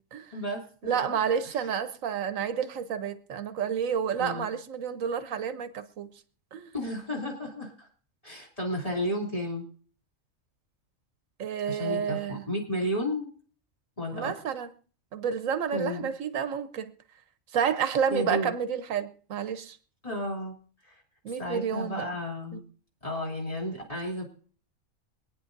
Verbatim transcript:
بس لا معلش انا اسفة، نعيد الحسابات. انا قال ليه لا مم. معلش، مليون دولار حاليا ما يكفوش. طب نخليهم كام عشان يكفوا؟ إيه مية مليون ولا اكتر؟ مثلا بالزمن اللي احنا مم. فيه ده ممكن. ساعات احلامي يا بقى، دوب. كملي الحال معلش. اه. مية ساعتها مليون بقى. بقى اه يعني عندي- عايزة